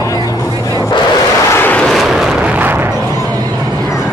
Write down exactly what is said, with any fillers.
(no speech)